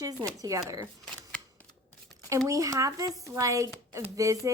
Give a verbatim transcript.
Isn't it together? And we have this like visit